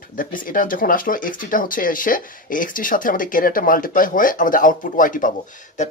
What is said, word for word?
That means এটা যখন আসলো এক্সটিটা হচ্ছে এসে এই এক্সটির সাথে আমাদের ক্যারিয়ারটা মাল্টিপ্লাই হয়ে আমাদের আউটপুট ওয়াইটি পাবো।